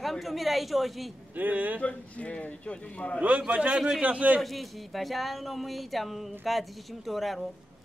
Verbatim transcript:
Kamtumira ichochi. Eh. Eh, ichochi. Roy bachano itase. Ichochi, bachano muita mkazi chichimutora ro.